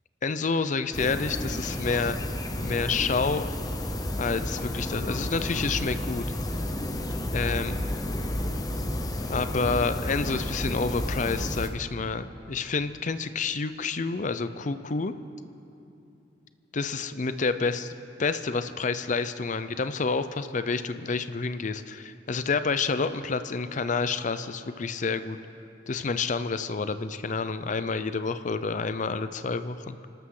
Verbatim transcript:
Enso, sage ich dir ehrlich, das ist mehr mehr Schau als wirklich da also, natürlich, es schmeckt gut. Ähm aber Enso ist bisschen overpriced, sage ich mal. Ich finde kennst du QQ, also QQ? Das ist mit der Best Beste, was Preis-Leistung angeht. Da musst du aber aufpassen, bei welch du welchem du hingehst. Also, der bei Charlottenplatz in Kanalstraße ist wirklich sehr gut. Das ist mein Stammrestaurant, da bin ich, keine Ahnung, einmal jede Woche oder einmal alle zwei Wochen.